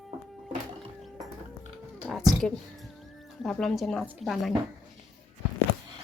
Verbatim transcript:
তো আজকে ভাবলাম যে না আজকে বানাই।